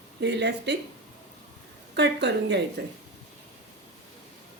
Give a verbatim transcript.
हे elastic cut करून घ्यायचं आहे.